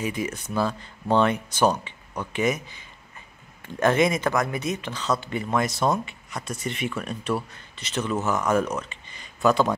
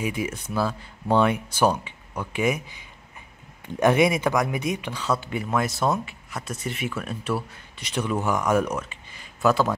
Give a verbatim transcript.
هيدي اسمها ماي سونج. اوكي الاغاني تبع الميدي بتنحط بالماي سونج حتى تصير فيكم انتو تشتغلوها على الاورج. فطبعا